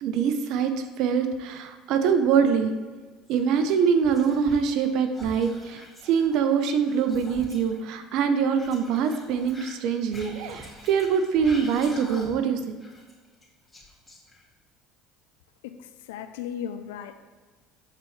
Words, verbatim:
These sights felt otherworldly. Imagine being alone on a ship at night, seeing the ocean glow beneath you, and your compass spinning strangely. Fear would feel inevitable. What do you say? Exactly, you're right.